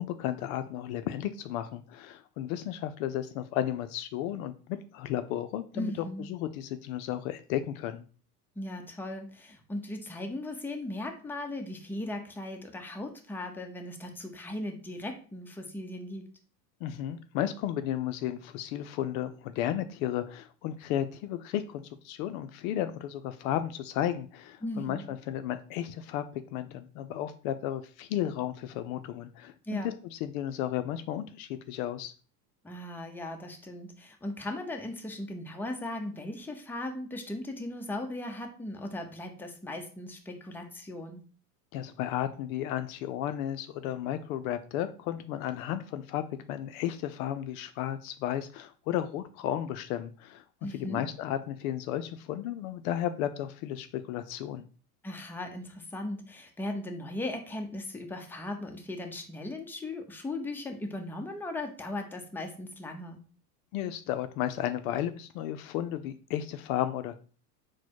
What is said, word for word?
unbekannte Arten auch lebendig zu machen. Und Wissenschaftler setzen auf Animation und Mitmachlabore, damit auch Mhm. Besucher diese Dinosaurier entdecken können. Ja, toll. Und wie zeigen Museen Merkmale wie Federkleid oder Hautfarbe, wenn es dazu keine direkten Fossilien gibt? Mhm. Meist kombinieren Museen Fossilfunde, moderne Tiere und kreative Rekonstruktionen, um Federn oder sogar Farben zu zeigen. Und manchmal Mhm. findet man echte Farbpigmente, aber oft bleibt aber viel Raum für Vermutungen. Und Ja, deshalb sehen Dinosaurier manchmal unterschiedlich aus. ah, ja, das stimmt. Und kann man dann inzwischen genauer sagen, welche Farben bestimmte Dinosaurier hatten oder bleibt das meistens Spekulation? Ja, so bei Arten wie Anchiornis oder Microraptor konnte man anhand von Farbpigmenten echte Farben wie Schwarz, Weiß oder Rotbraun bestimmen. Und für die Mhm. meisten Arten fehlen solche Funde, aber daher bleibt auch vieles Spekulation. Aha, interessant. Werden denn neue Erkenntnisse über Farben und Federn schnell in Schul Schulbüchern übernommen oder dauert das meistens lange? Ja, es dauert meist eine Weile, bis neue Funde wie echte Farben oder